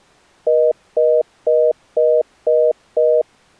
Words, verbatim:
(no speech)